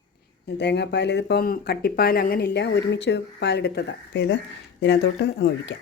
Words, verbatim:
തേങ്ങാപ്പാൽ ഇതിപ്പം കട്ടിപ്പാൽ അങ്ങനെ ഇല്ല, ഒരുമിച്ച് പാലെടുത്തതാണ്. അപ്പോൾ ഇത് ഇതിനകത്തോട്ട് അങ്ങ് ഒഴിക്കാം.